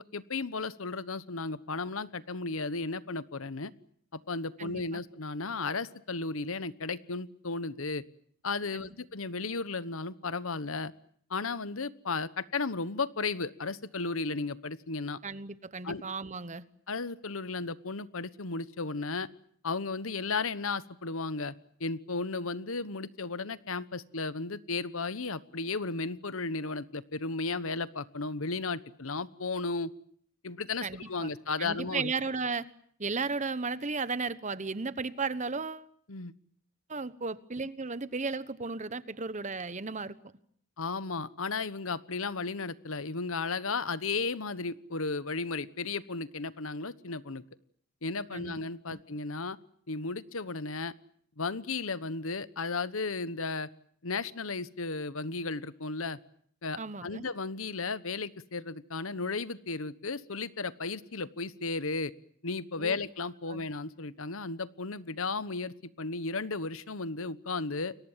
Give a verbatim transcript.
எப்பயும் போல சொல்றது தான் சொன்னாங்க. பணம்லாம் கட்ட முடியாது. என்ன பண்ண போறேன்னு. அப்ப அந்த பொண்ணு என்ன கண்டிப்பா. சொன்னான்னா, அரசு கல்லூரியில எனக்கு கிடைக்கும்னு தோணுது. அது சரி. வந்து கொஞ்சம் வெளியூர்ல இருந்தாலும் பரவால்ல. ஆனா வந்து ப கட்டணம் ரொம்ப குறைவு. அரசு கல்லூரியில நீங்க படிச்சீங்கன்னா. கண்டிப்பா, அன் கண்டிப்பா. ஆமாங்க. அரசு கல்லூரியில அந்த பொண்ணு படிச்சு முடிச்ச உடனே, அவங்க வந்து எல்லாரும் என்ன ஆசைப்படுவாங்க? என் பொண்ணு வந்து முடிச்ச உடனே கேம்பஸ்ல வந்து தேர்வாகி, அப்படியே ஒரு மென்பொருள் நிறுவனத்தில பெருமையா வேலை பார்க்கணும். வெளிநாட்டுக்கெல்லாம் போணும். இப்படித்தானே கண்டிப்பா. சொல்லுவாங்க. சாதாரணமா கண்டிப்பா ஒரு எல்லாரோட எல்லாரோட மனதிலயும் அதானே இருக்கும். அது எந்த படிப்பா இருந்தாலும், ம். கொ பிள்ளைங்கள் வந்து பெரிய அளவுக்கு போணுன்றது தான் பெற்றோர்களோட எண்ணமா இருக்கும். ஆமா. ஆனா இவங்க அப்படிலாம் வழி நடத்தல. இவங்க அழகா அதே மாதிரி ஒரு வழிமுறை. பெரிய பொண்ணுக்கு என்ன பண்ணாங்களோ, சின்ன பொண்ணுக்கு. என்ன கண்டிப்பா, பண்ணாங்கன்னு கண்டிப்பா. பார்த்தீங்கன்னா, நீ முடிச்ச உடனே வங்கியில வந்து அதாவது இந்த நேஷனலைஸ்டு வங்கிகள் இருக்கும்ல, அ ஆமாங்க. அந்த வங்கியில வேலைக்கு சேர்றதுக்கான நுழைவுத் தேர்வுக்கு சொல்லித்தர பயிற்சியில போய் சேரு. நீ இப்ப ஓ! வேலைக்கெல்லாம் போ வேணான்னு சொல்லிட்டாங்க. அந்த பொண்ணு விடாமுயற்சி பண்ணி இரண்டு வருஷம் வந்து உட்கார்ந்து